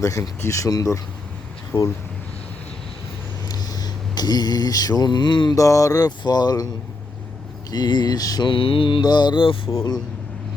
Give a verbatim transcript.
দেখেন কি সুন্দর ফুল, কি সুন্দর ফল, কি সুন্দর ফুল।